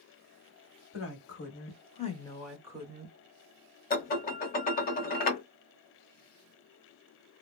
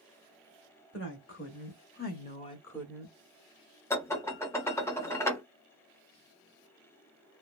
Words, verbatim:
But I couldn't. I know I couldn't.